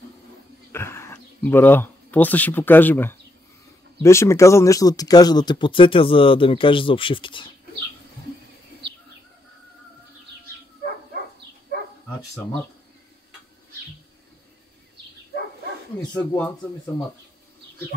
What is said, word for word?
Бра, после ще покажеме. Беше ми казал нещо да ти кажа, да те подсетя, за да ми кажеш за обшивките. А, че са мат. Не са гланца, ми са мат.